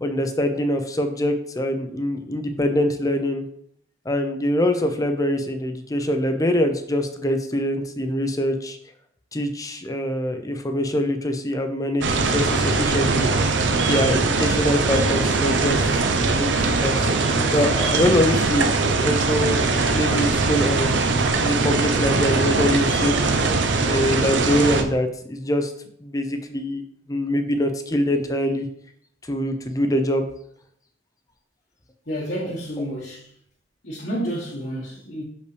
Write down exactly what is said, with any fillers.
understanding of subjects, and in independent learning. And the roles of libraries in education: librarians just guide students in research, teach uh, information literacy, and manage resources efficiently. They are educational partners, not just gatekeepers. So I don't know if you also live in school or in public library, when you see a librarian that is just basically maybe not skilled entirely to, to do the job. Yeah, thank you so much. It's not just once.